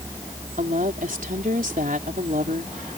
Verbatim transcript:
A love as tender as that of a lover